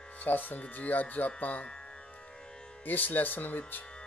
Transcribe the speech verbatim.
सत संगत जी, अज आपां इस लैसन विच